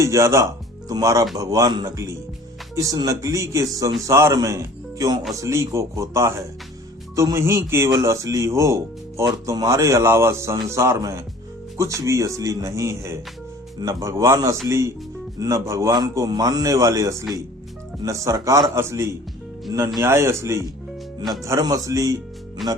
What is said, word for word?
ज्यादा तुम्हारा भगवान नकली। इस नकली के संसार में क्यों असली को खोता है। तुम ही केवल असली हो और तुम्हारे अलावा संसार में कुछ भी असली नहीं है। न भगवान असली, न भगवान को मानने वाले असली, न सरकार असली, न न्याय असली, न धर्म असली, न